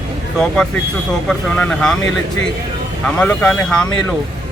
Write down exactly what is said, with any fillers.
super six super seven అని హామీలు ఇచ్చి అమలు కాని హామీలు